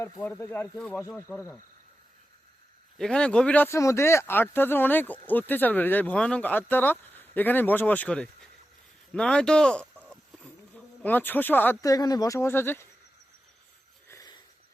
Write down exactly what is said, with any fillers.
পরে থেকে আর কেউ বসবাস করে না এখানে। গভীর রাত্রের মধ্যে আত্মাদের অনেক অত্যাচার বেড়ে যায়, ভয়ানক আত্মারা এখানে বসবাস করে। না হয়তো পাঁচ ছশো আত্মা এখানে বসবাস আছে।